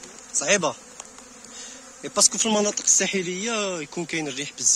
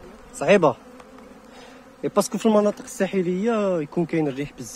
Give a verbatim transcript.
صعيبه. اي باسكو في المناطق الساحليه يكون كاين الريح بزاف.